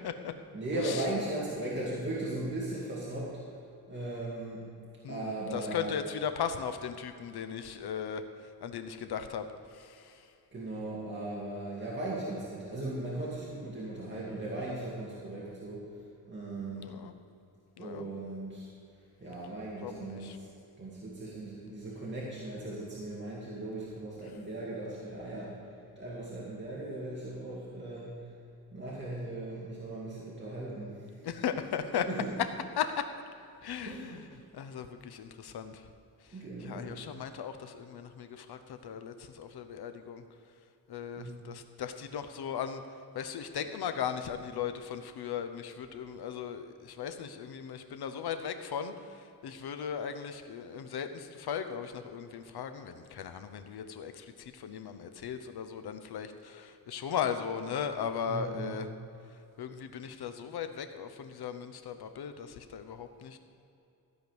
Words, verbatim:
Nee, aber mein Scherz direkt, der wirkte so ein bisschen versnobbt. Ähm, das könnte jetzt wieder passen auf den Typen, den ich, äh, an den ich gedacht habe. Genau, aber ja, war eigentlich ganz nett. Also man konnte sich gut mit dem unterhalten und der war eigentlich auch ganz korrekt so. Ähm, ja. Naja. Und ja, war eigentlich ganz, ganz witzig. Und diese Connection, als er so zu mir meinte, wo ich komme aus Altenberge, da dachte ich mir, ja, ja, da aus Altenberge, da werde ich aber auch äh, nachher äh, mich noch mal ein bisschen unterhalten. Also wirklich interessant. Okay. Ja, Joscha meinte auch, dass irgendwer nach mir gefragt hat, da letztens auf der Beerdigung, äh, dass, dass die doch so an, weißt du, ich denke immer gar nicht an die Leute von früher. Ich würde, also ich weiß nicht, irgendwie, ich bin da so weit weg von, ich würde eigentlich im seltensten Fall, glaube ich, nach irgendwem fragen, wenn, keine Ahnung, wenn du jetzt so explizit von jemandem erzählst oder so, dann vielleicht ist schon mal so, ne, aber äh, irgendwie bin ich da so weit weg von dieser Münster-Bubble, dass ich da überhaupt nicht